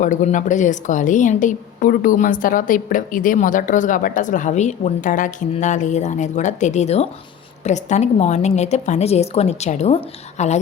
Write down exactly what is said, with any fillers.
పడుకున్నప్పుడే చేసుకోవాలి. అంటే ఇప్పుడు టూ మంత్స్ తర్వాత ఇప్పుడే ఇదే మొదటి రోజు కాబట్టి అసలు హవి ఉంటాడా కింద లేదా అనేది కూడా తెలీదు. ప్రస్తుతానికి మార్నింగ్ అయితే పని చేసుకొని ఇచ్చాడు. అలాగే